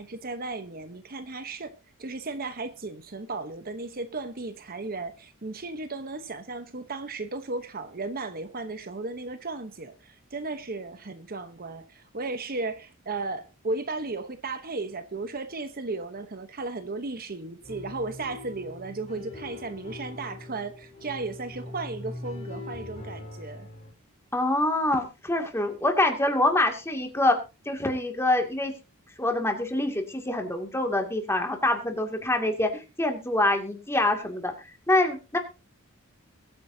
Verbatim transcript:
是在外面，你看它是就是现在还仅存保留的那些断壁残垣，你甚至都能想象出当时斗兽场人满为患的时候的那个壮景，真的是很壮观。我也是，呃，我一般旅游会搭配一下，比如说这次旅游呢，可能看了很多历史遗迹，然后我下一次旅游呢，就会去看一下名山大川，这样也算是换一个风格，换一种感觉。哦，确实，我感觉罗马是一个，就是一个，因为说的嘛，就是历史气息很浓重的地方，然后大部分都是看那些建筑啊、遗迹啊什么的。那那